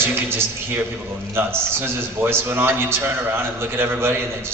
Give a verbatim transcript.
You could just hear people go nuts. As soon as his voice went on, you turn around and look at everybody and they just